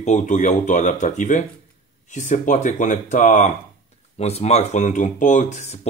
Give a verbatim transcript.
porturi autoadaptative și se poate conecta un smartphone într-un port, se